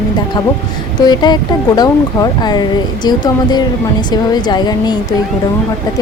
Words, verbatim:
আমি দেখাবো। তো এটা একটা গোডাউন ঘর, আর যেহেতু আমাদের মানে সেভাবে জায়গা নেই, তো এই গোডাউন ঘরটাতে